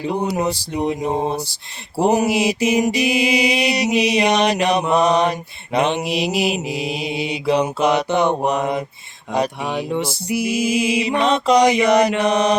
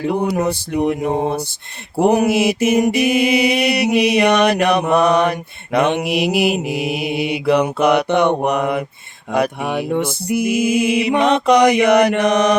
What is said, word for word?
lunos-lunos. Kung itindig niya naman, nanginginig ang katawan, at halos di makaya na.